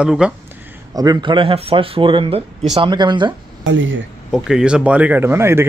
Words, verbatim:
चालू का। अभी हम खड़े हैं फर्स्ट फ्लोर के अंदर। ये सामने क्या मिलता है? बाली है। ओके, ये सब बाली का आइटम है ना, ये देखिए